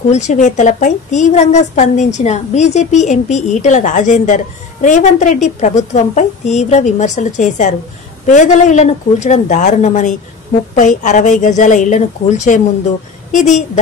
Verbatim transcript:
కూల్చివేతలపై తీవ్రంగా స్పందించిన BJP MP Etela Rajender Revanth Reddy ప్రభుత్వంపై తీవ్ర విమర్శలు చేశారు. పేదల ఇళ్లను కూల్చడం దారుణమని, ముప్పై అరవై గజాల ఇళ్లను కూల్చే ముందు ఇది